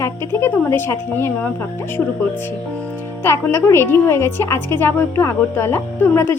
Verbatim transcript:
চারটে থেকে তোমাদের সাথে নিয়ে আমি আমার ব্লগটা শুরু করছি। তো এখন দেখো রেডি হয়ে গেছে, আজকে যাবো একটু আগরতলা। তোমরা তো